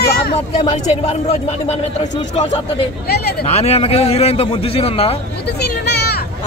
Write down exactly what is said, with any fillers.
మరి శనివారం రోజు మళ్ళీ మనం ఇద్దరం చూసుకోవాల్సి వస్తుంది. నాని అన్నకి హీరోయిన్ తో ముద్దు సీన్ ఉందా?